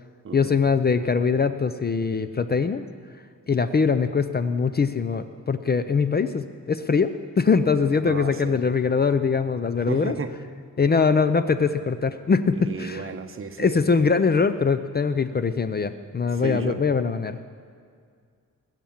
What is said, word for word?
Yo soy más de carbohidratos y proteínas. Y la fibra me cuesta muchísimo, porque en mi país es, es frío, entonces yo tengo que Ah, sacar sí. del refrigerador, digamos, las verduras, y no, no, no apetece cortar. Y bueno, sí, sí, Ese es sí. un gran error, pero tengo que ir corrigiendo ya. No, voy a, Sí, yo, voy a ver la manera.